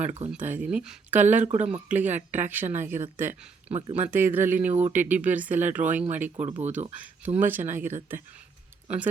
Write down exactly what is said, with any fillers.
ಮಾಡ್ಕೊತಾ ಇದ್ದೀನಿ. ಕಲರ್ ಕೂಡ ಮಕ್ಕಳಿಗೆ ಅಟ್ರಾಕ್ಷನ್ ಆಗಿರುತ್ತೆ. ಮಕ್ ಮತ್ತು ಇದರಲ್ಲಿ ನೀವು ಟೆಡ್ಡಿ ಬೇರ್ಸ್ ಎಲ್ಲ ಡ್ರಾಯಿಂಗ್ ಮಾಡಿ ಕೊಡ್ಬೋದು. ತುಂಬ ಚೆನ್ನಾಗಿರುತ್ತೆ. ಒಂದ್ಸಲ